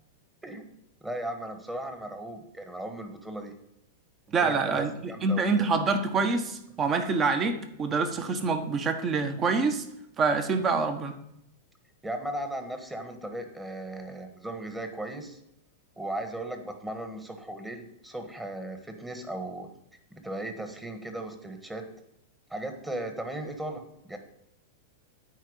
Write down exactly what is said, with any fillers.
لا يا عم، انا بصراحه انا مرعوب، يعني مرعوب من البطوله دي. لا فيها لا لا، ناس انت جامده انت و... حضرت كويس وعملت اللي عليك ودرست خصمك بشكل كويس، فسيب بقى على ربنا. يا عم انا انا عن نفسي عامل طريق آه، نظام غذائي كويس. وعايز اقول لك بتمرن صبح وليل، صبح آه، فتنس او بتبقى ايه تسخين كده واسترتشات، حاجات آه، تمارين اطاله.